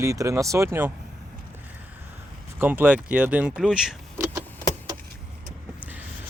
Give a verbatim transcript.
літри на сотню. В комплекті один ключ.